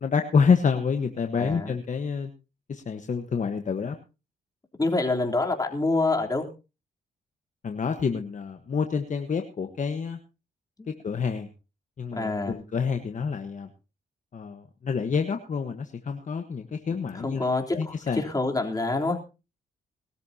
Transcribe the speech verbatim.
Nó đắt quá so với người ta bán À. trên cái, ơ, cái sàn sương thương mại điện tử đó. Như vậy là lần đó là bạn mua ở đâu? Lần đó thì mình, ờ, mua trên trang web của cái, á, cái cửa hàng, nhưng mà À. thường cửa hàng thì nó lại, ờ, ờ, nó để giá gốc luôn và nó sẽ không có những cái khuyến mãi Không như là có chiết cái cái chiết sàn. khấu giảm giá, đúng không?